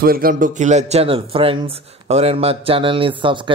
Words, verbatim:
Welcome to Killer channel, friends. Our channel is subscribe.